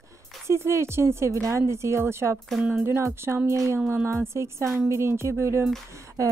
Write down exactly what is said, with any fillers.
Sizler için sevilen dizi Yalı Çapkını'nın dün akşam yayınlanan seksen birinci bölüm